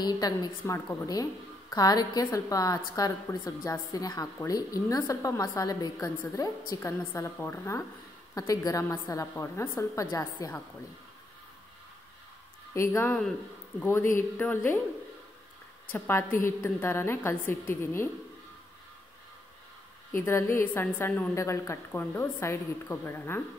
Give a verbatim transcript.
ನೀಟಾಗಿ ಮಿಕ್ಸ್ ಮಾಡ್ಕೊಬಿಡಿ. ಖಾರಕ್ಕೆ ಸ್ವಲ್ಪ ಅಚ್ಚ ಖಾರದ ಪುಡಿ ಸ್ವಲ್ಪ ಜಾಸ್ತಿನೇ ಹಾಕ್ಕೊಳ್ಳಿ. ಇನ್ನೂ ಸ್ವಲ್ಪ ಮಸಾಲೆ ಬೇಕನ್ಸಿದ್ರೆ ಚಿಕನ್ ಮಸಾಲ ಪೌಡ್ರನ್ನ ಮತ್ತು ಗರಂ ಮಸಾಲ ಪೌಡ್ರನ್ನ ಸ್ವಲ್ಪ ಜಾಸ್ತಿ ಹಾಕ್ಕೊಳ್ಳಿ. ಈಗ ಗೋಧಿ ಹಿಟ್ಟು ಅಲ್ಲಿ ಚಪಾತಿ ಹಿಟ್ಟಿನ ಥರನೇ ಕಲಸಿಟ್ಟಿದ್ದೀನಿ. ಇದರಲ್ಲಿ ಸಣ್ಣ ಸಣ್ಣ ಉಂಡೆಗಳು ಕಟ್ಕೊಂಡು ಸೈಡ್ಗೆ ಇಟ್ಕೊಬಿಡೋಣ.